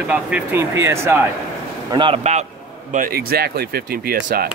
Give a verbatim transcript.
About fifteen P S I, or not about, but exactly fifteen P S I.